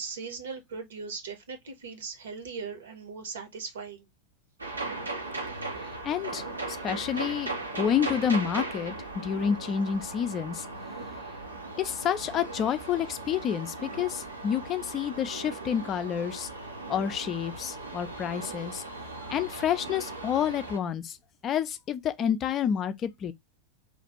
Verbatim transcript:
seasonal produce definitely feels healthier and more satisfying. And especially going to the market during changing seasons is such a joyful experience because you can see the shift in colors or shapes or prices and freshness all at once, as if the entire marketplace